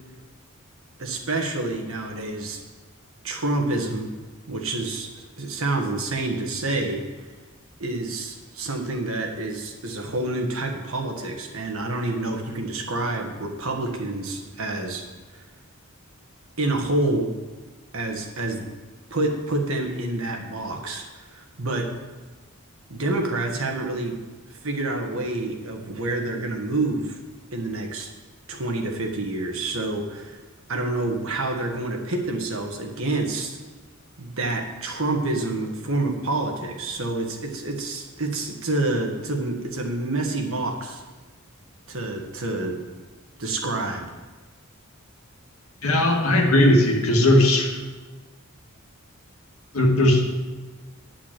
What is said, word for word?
especially nowadays, Trumpism, which is, it sounds insane to say, is something that is, is a whole new type of politics. And I don't even know if you can describe Republicans as, in a whole, as as put put them in that box. But Democrats haven't really figured out a way of where they're going to move in the next twenty to fifty years. So I don't know how they're going to pit themselves against that Trumpism form of politics. So it's it's it's it's it's a it's a, it's a messy box to to describe. Yeah, I agree with you, because there's there, there's